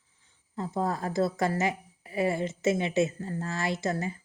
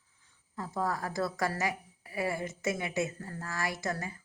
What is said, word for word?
അപ്പോൾ അതൊക്കെ ഒന്ന് എടുത്തിങ്ങോട്ട് നന്നായിട്ടൊന്ന്